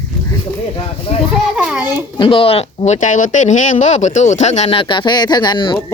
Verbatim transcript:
กาแฟถ่าก็ได้กาแฟถ่านี่มันบ่หัวใจบ่เต้นแห้งบ่ประตูทั้งอันน่ะกาแฟทั้งอัน